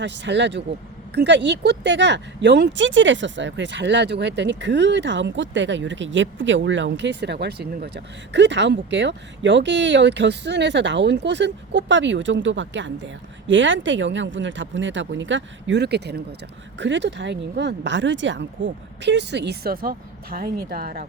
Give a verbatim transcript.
다시 잘라주고. 그러니까 이 꽃대가 영 찌질했었어요. 그래서 잘라주고 했더니 그 다음 꽃대가 이렇게 예쁘게 올라온 케이스라고 할 수 있는 거죠. 그 다음 볼게요. 여기, 여기 곁순에서 나온 꽃은 꽃밥이 이 정도밖에 안 돼요. 얘한테 영양분을 다 보내다 보니까 이렇게 되는 거죠. 그래도 다행인 건 마르지 않고 필 수 있어서 다행이다라고